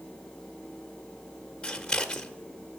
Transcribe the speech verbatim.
(no speech)